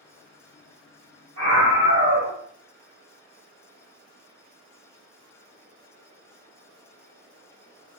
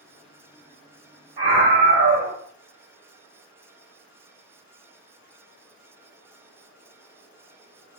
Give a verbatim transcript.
(no speech)